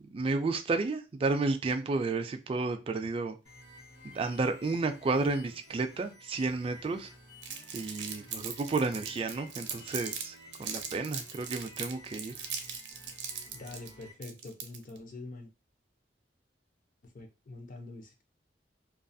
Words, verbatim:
Me gustaría darme el tiempo de ver si puedo de perdido andar una cuadra en bicicleta, cien metros, y pues ocupo la energía, ¿no? Entonces, con la pena, creo que me tengo que ir. Dale, perfecto. Pues entonces, man, fue montando bici.